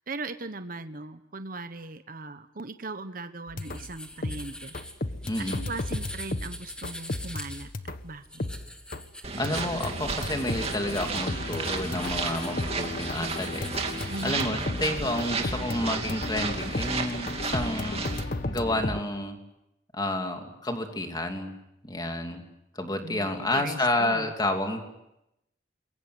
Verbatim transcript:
Pero ito naman 'no, kunwari, ah, kung ikaw ang gagawa ng isang trend, anong Mhm. klaseng trend ang gusto mong kumalat at bakit? Alam mo ako kasi mahilig talaga akong magturo ng mga mabubuting asal, eh. Alam mo sa tingin ko ang gusto kong maging trending, eh, yung isang gawa ng, ah, kabutihan, 'yan. Kabutihang Hmm, asal, interesting. kawang